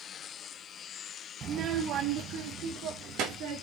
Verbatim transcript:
No one, because people said